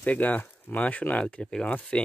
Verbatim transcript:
pegar macho nada, queria pegar uma fêmea.